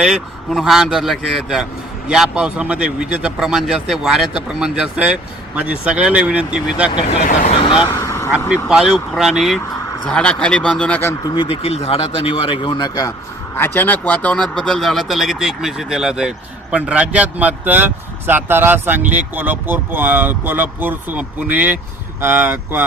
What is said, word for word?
म्हणून हा अंदाज लक्षात घ्यायचा. या पावसामध्ये विजेचं प्रमाण जास्त आहे, वाऱ्याचं प्रमाण जास्त आहे. माझी सगळ्याला विनंती, विजा कडकडत असताना आपली पाळीव प्राणी झाडाखाली बांधू नका आणि तुम्ही देखील झाडाचा निवारा घेऊ नका. अचानक वातावरणात बदल झाला तर लगेच एक मेसेज दिला जाईल. पण राज्यात मात्र सातारा, सांगली, कोल्हापूर कोल्हापूर पुणे